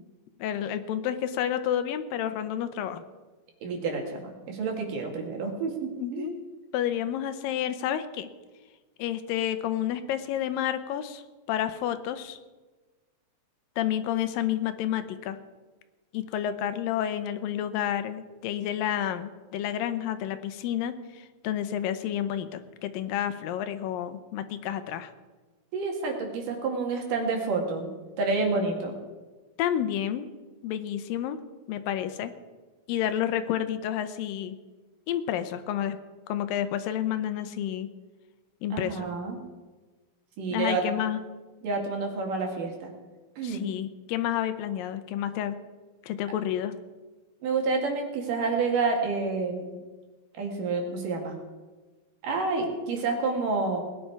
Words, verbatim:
El, el punto es que salga todo bien, pero ahorrándonos trabajo. Literal, chama. Eso es lo que quiero primero. Podríamos hacer, ¿sabes qué? Este, como una especie de marcos para fotos, también con esa misma temática, y colocarlo en algún lugar de ahí de la, de la granja, de la piscina, donde se vea así bien bonito, que tenga flores o maticas atrás. Sí, exacto. Quizás como un stand de foto. Estaría bien bonito. También, bellísimo, me parece, y dar los recuerditos así impresos, como, des- como que después se les mandan así impresos. Ajá. Sí, le Ajá, ¿y qué va, más? ya va tomando forma la fiesta. Sí, ¿qué más habéis planeado? ¿Qué más te ha- se te ha ocurrido? Me gustaría también quizás agregar, eh, ay, se me olvidó cómo se llama. Ay, quizás como